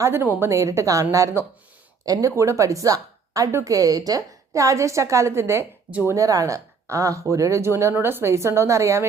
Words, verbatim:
അതിനു മുമ്പ് നേരിട്ട് കാണണമായിരുന്നു. എൻ്റെ കൂടെ പഠിച്ചതാ. അഡ്വക്കേറ്റ് രാജേഷ് ചക്കാലത്തിൻ്റെ ജൂനിയറാണ്. ആ ഒരു ജൂനിയറിനോട് സ്പേസ് ഉണ്ടോയെന്ന് അറിയാൻ